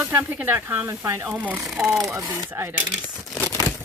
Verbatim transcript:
Look on pickin dot com and find almost all of these items.